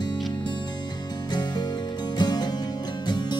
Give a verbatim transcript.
(no speech)